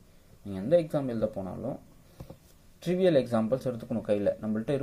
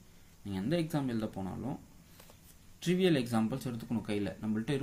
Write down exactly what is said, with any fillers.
நீங்கள் எந்த எக்ஸாம் எழுத போனாலும் ட்ரிவியல் எக்ஸாம்பிள்ஸ் எடுத்துக்கணும் கையில். நம்மள்ட்ட